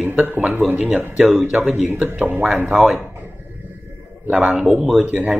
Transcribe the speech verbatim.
Diện tích của mảnh vườn chữ nhật trừ cho cái diện tích trồng hoa thôi là bằng bốn mươi trừ hai